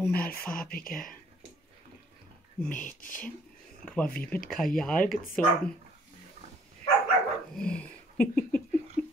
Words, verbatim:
mehrfarbige Mädchen. Guck mal, wie mit Kajal gezogen.